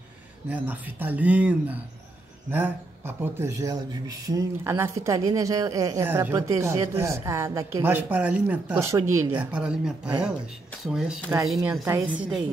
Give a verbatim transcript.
né? Naftalina, né? Para proteger ela dos bichinhos. A naftalina já é, é, é para proteger dos, é. a, daquele... Mas para alimentar... Cochonilha. É, para alimentar é. elas, são esses... Para alimentar esses, esses daí.